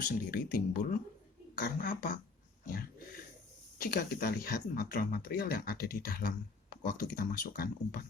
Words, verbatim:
sendiri timbul karena apa? Ya. Jika kita lihat material-material yang ada di dalam waktu kita masukkan umpan